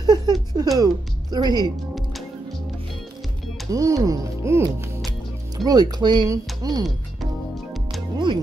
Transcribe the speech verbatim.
two, three. Mmm, mmm. Really clean. Mmm. Really